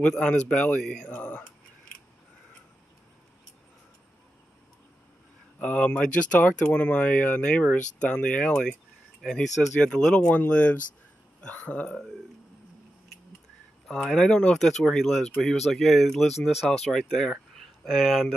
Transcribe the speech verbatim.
with on his belly. Uh, um, I just talked to one of my uh, neighbors down the alley, and he says, yeah, the little one lives, uh, uh, and I don't know if that's where he lives, but he was like, yeah, he lives in this house right there. And